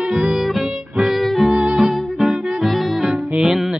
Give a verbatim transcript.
In the